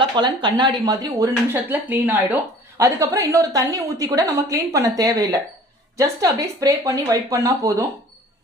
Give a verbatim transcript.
பலன் கண்ணாடி மாதிரி ஒரு நிமிஷத்துல கிளீன் ஆயிடும். அதுக்கப்புறம் இன்னொரு தண்ணி ஊற்றி கூட நம்ம கிளீன் பண்ண தேவையில்லை. ஜஸ்ட் அப்படியே ஸ்ப்ரே பண்ணி வைப் பண்ணா போதும்.